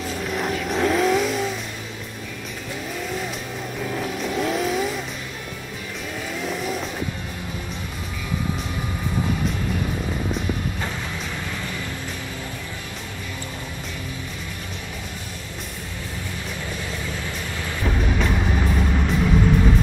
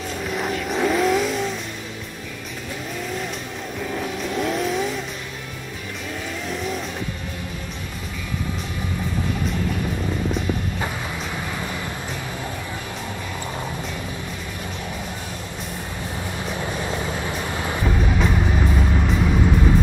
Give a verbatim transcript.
(no speech)